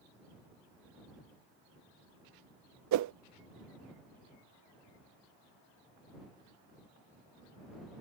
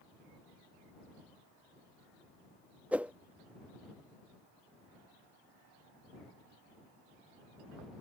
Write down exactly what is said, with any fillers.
(no speech)